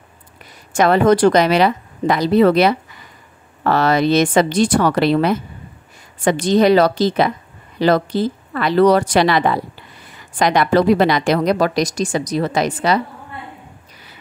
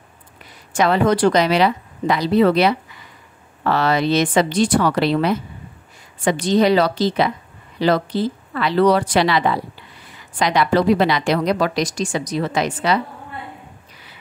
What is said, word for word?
चावल हो चुका है मेरा, दाल भी हो गया और ये सब्ज़ी छौंक रही हूँ मैं। सब्ज़ी है लौकी का, लौकी आलू और चना दाल। शायद आप लोग भी बनाते होंगे, बहुत टेस्टी सब्ज़ी होता है इसका।